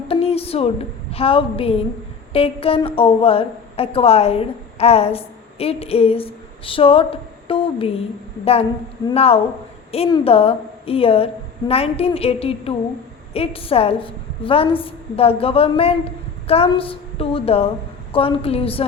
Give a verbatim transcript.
company should have been taken over, acquired, as it is sought to be done now in the year nineteen eighty-two itself, once the government comes to the conclusion